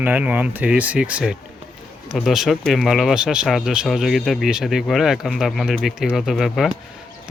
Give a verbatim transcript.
Nine one three six eight. তো দর্শক, প্রেম ভালোবাসা সাহায্য সহযোগিতা বিয়ে শাদী করে একান্ত আপনাদের ব্যক্তিগত ব্যাপার।